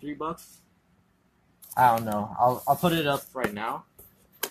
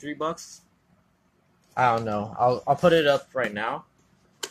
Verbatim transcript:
three bucks. I don't know. I'll I'll put it up right now.